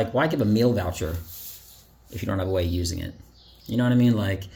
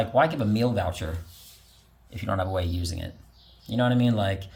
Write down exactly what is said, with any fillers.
Like, why give a meal voucher if you don't have a way of using it? You know what I mean? Like,